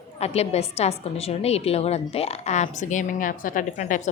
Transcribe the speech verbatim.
అట్లే best task ఉంది చూడండి, ఇట్లా కూడా అంతే. యాప్స్, గేమింగ్ యాప్స్, అట్లా డిఫరెంట్ టైప్స్